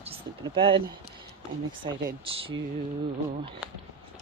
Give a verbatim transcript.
just sleep in a bed. I'm excited to